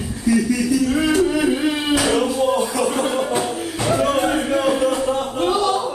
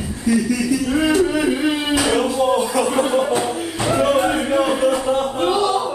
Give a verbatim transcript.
여보.